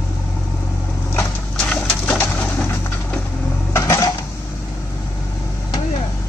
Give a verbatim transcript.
(no speech)